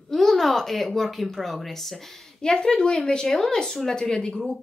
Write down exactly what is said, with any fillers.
Uno è work in progress, gli altri due invece, uno è sulla teoria dei gruppi,